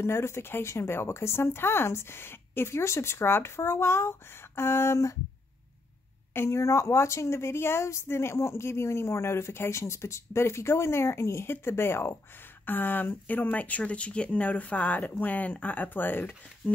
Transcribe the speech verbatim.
the notification bell, because sometimes if you're subscribed for a while, um, and you're not watching the videos, then it won't give you any more notifications. But, but if you go in there and you hit the bell, um, it'll make sure that you get notified when I upload